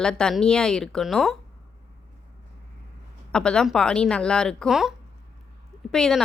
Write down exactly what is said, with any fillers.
நல்லா தண்ணியாக இருக்கணும். அப்போ தான் பானி நல்லாயிருக்கும். இப்போ இதை